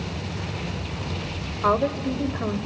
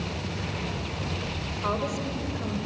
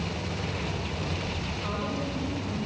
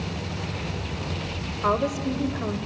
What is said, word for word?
All the species owned